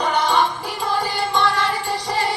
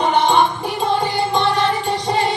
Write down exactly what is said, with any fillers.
আপনি মরে মরার দেশে